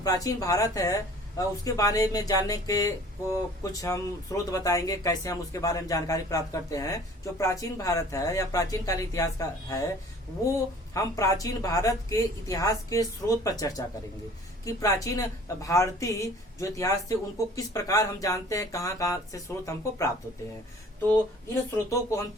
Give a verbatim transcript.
प्राचीन भारत है उसके बारे में जानने के को कुछ हम स्रोत बताएंगे, कैसे हम उसके बारे में जानकारी प्राप्त करते हैं। जो प्राचीन भारत है या प्राचीन कालीन इतिहास का है, वो हम प्राचीन भारत के इतिहास के स्रोत पर चर्चा करेंगे कि प्राचीन भारतीय जो इतिहास थे उनको किस प्रकार हम जानते हैं, कहाँ कहाँ से स्रोत हमको प्राप्त होते हैं। तो इन स्रोतों को हम